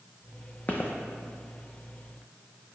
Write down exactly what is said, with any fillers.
(no speech)